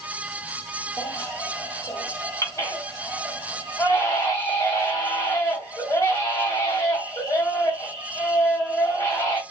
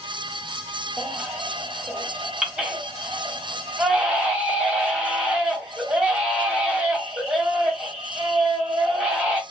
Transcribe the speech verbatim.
(no speech)